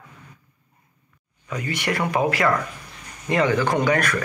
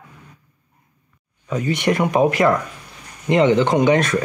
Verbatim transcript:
把鱼切成薄片儿，你要给它控干水。